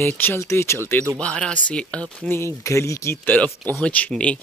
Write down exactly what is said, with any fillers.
चलते चलते दोबारा से अपनी गली की तरफ पहुंचने